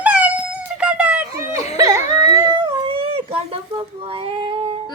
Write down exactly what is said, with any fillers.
കടപ്പ പോയേ